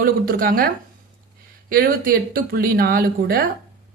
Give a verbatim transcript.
எவ்வளோ கொடுத்துருக்காங்க, எழுபத்தி எட்டு புள்ளி நாலு கூட